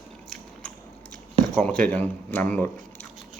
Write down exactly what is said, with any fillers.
ของประเทศยังนำรถ